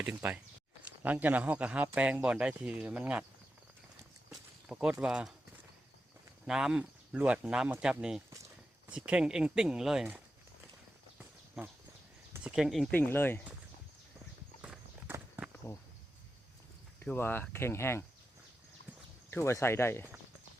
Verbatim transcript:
ดึงไปหลังจากนั้นเราก็หาแปลงบ่อนได้ที่มันงัดปรากฏว่าน้ำลวดน้ำมักจับนี่สิเข่งเองติ่งเลยสิเข่งเองติ่งเลยโอ้คือว่าเข่งแห้งคือว่าใส่ได้